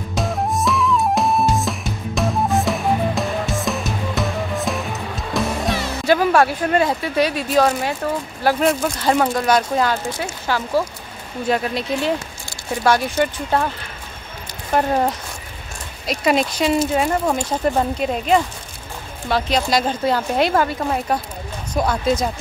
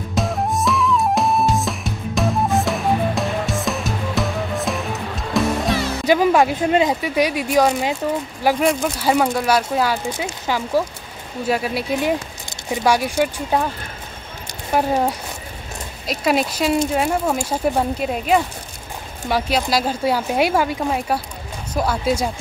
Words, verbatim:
जब हम बागेश्वर में रहते थे दीदी और मैं, तो लगभग लगभग हर मंगलवार को यहाँ आते थे शाम को पूजा करने के लिए। फिर बागेश्वर छूटा, पर एक कनेक्शन जो है ना वो हमेशा से बन के रह गया। बाकी अपना घर तो यहाँ पे है ही भाभी कमाई का, सो आते जाते